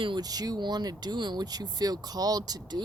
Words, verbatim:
what you want to do and what you feel called to do.